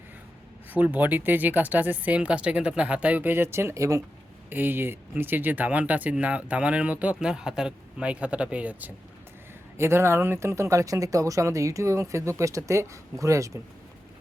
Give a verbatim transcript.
ফুল বডিতে যে কাজটা আছে সেম কাজটা কিন্তু আপনার হাতায়ও পেয়ে যাচ্ছেন, এবং এই যে নিচের যে দামানটা আছে না দামানের মতো আপনার হাতার মাইক হাতাটা পেয়ে যাচ্ছেন। এই ধরনের আরও নিত্য নতুন কালেকশন দেখতে অবশ্যই আমাদের ইউটিউব এবং ফেসবুক পেজটাতে ঘুরে আসবেন।